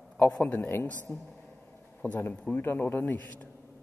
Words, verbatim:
auch von den Ängsten, von seinen Brüdern oder nicht.